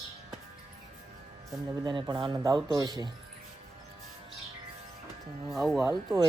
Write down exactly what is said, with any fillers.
તમને બધાને પણ આનંદ આવતો હશે. તો આવું હાલતું હોય